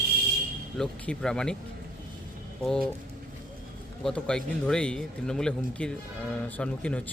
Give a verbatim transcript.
লক্ষ্মী প্রামাণিক ও গত কয়েকদিন ধরেই তৃণমূলে হুমকির সম্মুখীন হচ্ছে।